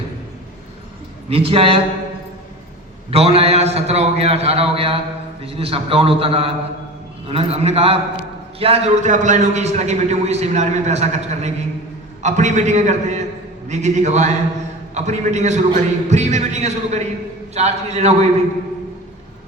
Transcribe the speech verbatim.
नीचे आया, डाउन आया, सत्रह हो गया, अठारह हो गया, बिजनेस अप डाउन होता रहा। उन्होंने हमने कहा क्या जरूरत है अपलाइनों की इस तरह की मीटिंग हुई, सेमिनार में पैसा खर्च करने की, अपनी मीटिंगें करते हैं, निकी जी गवाह हैं, अपनी मीटिंगें शुरू करी, फ्री में मीटिंगें शुरू करी, चार्ज नहीं लेना कोई भी।